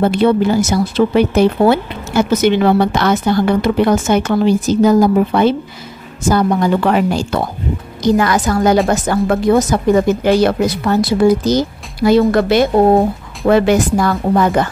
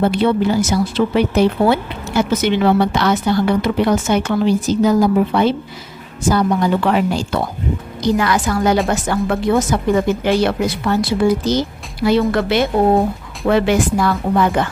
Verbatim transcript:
bagyo bilang isang super typhoon at posible namang magtaas ng hanggang tropical cyclone wind signal number five sa mga lugar na ito. Inaasang lalabas ang bagyo sa Philippine Area of Responsibility ngayong gabi o Huwebes ng umaga.